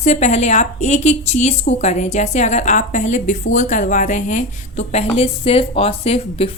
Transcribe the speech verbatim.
से पहले आप एक एक चीज़ को करें। जैसे अगर आप पहले बिफोर करवा रहे हैं तो पहले सिर्फ और सिर्फ बिफोर